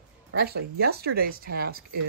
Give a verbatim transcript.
or actually yesterday's task is